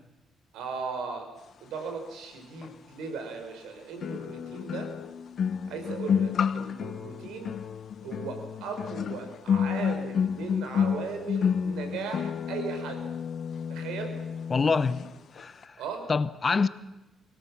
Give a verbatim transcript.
اه وده غلط شديد. ليه بقى يا باشا؟ لان الروتين ده عايز اقول لك الروتين هو اقوى عامل من عوامل نجاح اي حد. تخيل والله. اه طب عندي